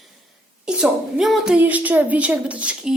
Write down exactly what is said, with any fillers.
I co? Miało to jeszcze, wiecie, jakby troszeczkę